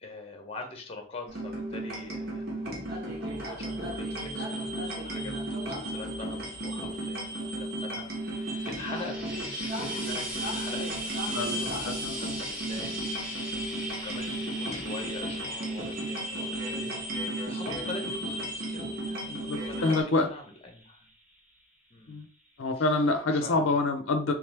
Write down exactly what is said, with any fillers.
آآ وعندي اشتراكات، فبالتالي في ماتشات الNetflix والحاجات المسلسلات بقى مفتوحة وفاهمني وكده، فأنا الحلقة بتشدني إن أنا أشوف الحلقة الجديدة، ما حاسس إن الإنتاج وكمان التليفون شوية إصرار ورا التاني، ورا التالت، وخلاص بالاقي الفلوس، بتخلص، بتخلّيني بتاخد أحيانًا منك وقت. أعمل أي حاجة. إمم. إمم. هو فعلًا لأ، حاجة ف صعبة وأنا مقدّر